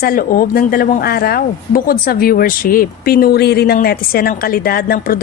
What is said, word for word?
Sa loob ng dalawang araw, bukod sa viewership, pinuri rin ng netizen ang kalidad ng produksyon